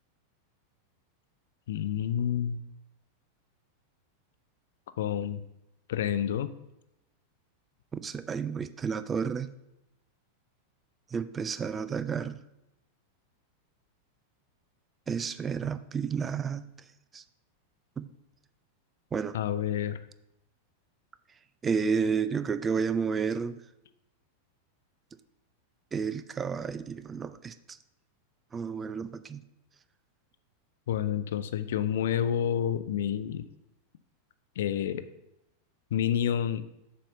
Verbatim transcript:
Mm, comprendo. Entonces ahí moviste la torre y empezar a atacar. Esfera Pilates. Bueno, A ver. eh, yo creo que voy a mover el caballo. No, esto. Vamos a moverlo para aquí. Bueno, entonces yo muevo mi eh, minion